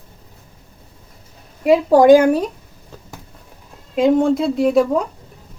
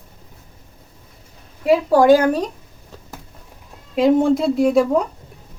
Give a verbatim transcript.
এরপরে আমি এর মধ্যে দিয়ে দেব